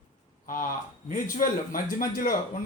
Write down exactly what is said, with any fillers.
ఆ మ్యూచువల్ మధ్య మధ్యలో ఉన్న